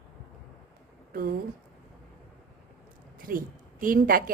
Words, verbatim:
to three, तीन टाके